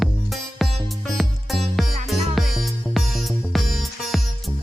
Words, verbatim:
(no speech)